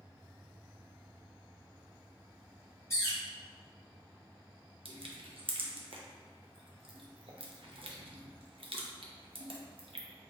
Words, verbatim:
(no speech)